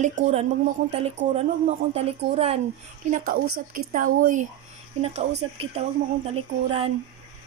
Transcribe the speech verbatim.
Talikuran, wag mo akong talikuran, wag mo akong talikuran. Kinakausap kita, woy. Kinakausap kita, wag mo akong talikuran.